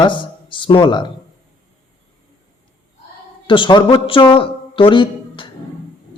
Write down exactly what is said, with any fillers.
Plus small আর। তো সর্বোচ্চ তড়িৎ